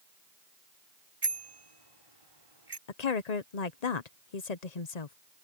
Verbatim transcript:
A character like that, he said to himself,